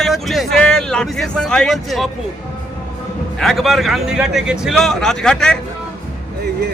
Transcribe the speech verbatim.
পুলিশের লাঠির সাইজ ছ ফুট। একবার গান্ধীঘাটে গেছিল, রাজঘাটে